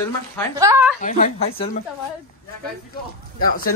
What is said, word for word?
Selma, hej. Hej, hej, hej Selma. Ja, Selma.